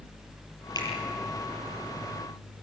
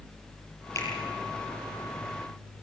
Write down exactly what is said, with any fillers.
(no speech)